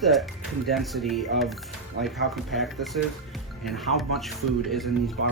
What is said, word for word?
the condensity of like how compact this is and how much food is in these bottles.